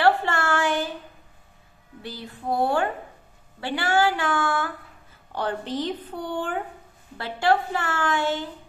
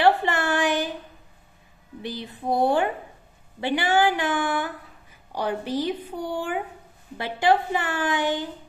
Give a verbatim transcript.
butterfly, B for banana, or B for butterfly.